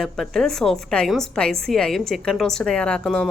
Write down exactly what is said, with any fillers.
എളുപ്പത്തിൽ സോഫ്റ്റായും സ്പൈസിയായും chicken roast തയ്യാറാക്കുന്നത്